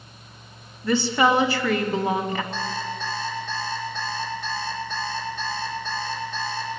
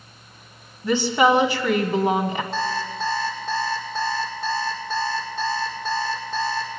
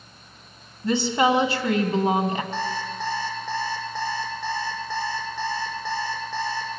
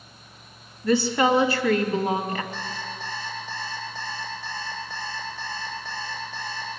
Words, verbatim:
This fallow tree belonged